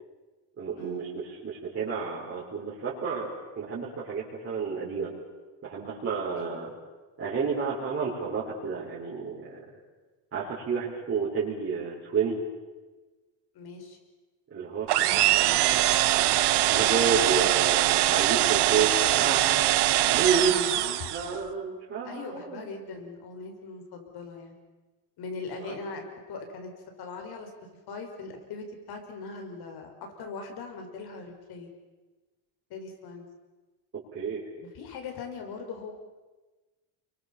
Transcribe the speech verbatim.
مش مش مش متابع على طول، بس بسمع بحب اسمع حاجات مثلا قديمة. بحب اسمع اغاني بقى فاهمة مفرطة كده يعني. عارفة في واحد اسمه تادي سويم، ماشي. اللي هو بتاع زجاج وعندي الصوت. ايوه بحبها جدا، اغنيتي المفضله يعني. من الاغاني انا كنت كانت طالعه لي على سبوتيفاي في الاكتيفيتي بتاعتي انها ال- اكتر واحده عملت لها ريبلاي، تeddy سويمز. اوكي. وفي حاجه تانية برضه هو